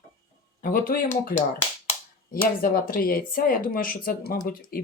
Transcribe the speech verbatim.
Готуємо кляр. Я взяла три яйця. Я думаю, що це, мабуть, і